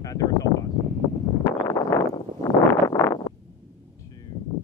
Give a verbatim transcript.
Pad to herself, pause.